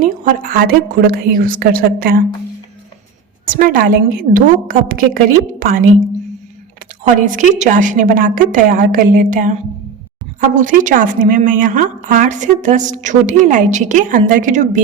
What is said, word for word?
और आधे गुड़ का यूज कर सकते हैं। इसमें डालेंगे दो कप के करीब पानी और इसकी चाशनी बनाकर तैयार कर लेते हैं। अब उसी चाशनी में मैं यहाँ आठ से दस छोटी इलायची के अंदर के जो